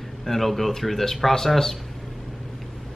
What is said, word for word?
and it'll go through this process.